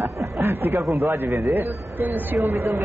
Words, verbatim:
Fica com dó de vender? Eu tenho ciúme do meu.